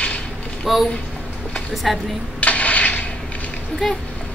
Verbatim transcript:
Whoa. What's happening? Okay.